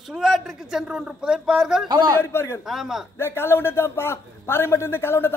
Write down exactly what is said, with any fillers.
சுடுகாட்டுக்கு சென்று ஒன்று புதைப்பார்கள். ஆமா. இந்த கல்ல உண்டை பறை மட்டும் இந்த கல்ல உண்டை